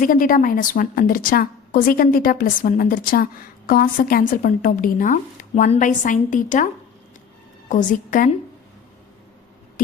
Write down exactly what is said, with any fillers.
cosecant theta minus one வந்துருச்சா, cosecant theta plus one வந்துருச்சா, cos cancel பண்ணிட்டோம் அப்படின்னா one by sin theta cosecant